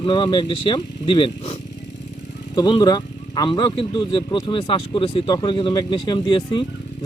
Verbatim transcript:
আপনারা ম্যাগনেসিয়াম দিবেন। তো বন্ধুরা আমরাও কিন্তু যে প্রথমে চাষ করেছি তখন কিন্তু ম্যাগনেসিয়াম দিয়েছি